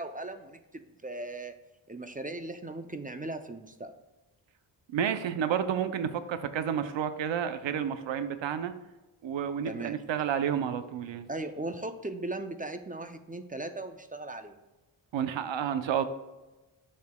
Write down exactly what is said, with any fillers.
وقلم ونكتب المشاريع اللي احنا ممكن نعملها في المستقبل. ماشي، احنا برضو ممكن نفكر في كذا مشروع كده غير المشروعين بتاعنا ونبدأ تمام. نشتغل عليهم على طول يعني. ايوه، ونحط البلان بتاعتنا واحد اتنين تلاتة ونشتغل عليهم ونحققها ان شاء الله.